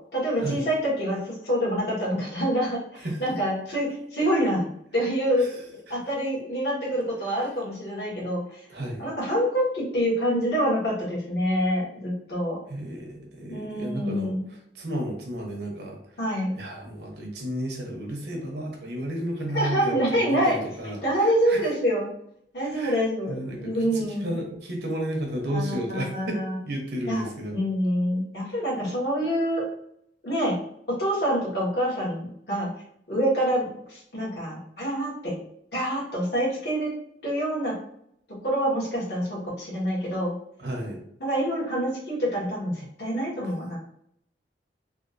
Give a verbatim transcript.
例えば小さい時は、そそうでもなかったのかな、ななんか、つい強いなっていう当たりになってくることはあるかもしれないけど、なんか反抗期っていう感じではなかったですね、ずっと。うーえー、いや、なんかあの、ん、妻も妻でなんか、はい。いや、もうあといち、にねんしたらうるせえババアとか言われるのかなって思って思ったないない、りとか、大丈夫ですよ。大丈夫大丈夫。なんかう口聞か、ん。聞いてもらえなかったらどうしようとか ああ、言ってるいや、んですけど。うーん、やっぱりなんかそういう、ね、お父さんとかお母さんが上からなんか、あーって、ガーッと押さえつけれるようなところはもしかしたらそうかもしれないけど、はい。なんか今の話聞いてたら多分絶対ないと思うな。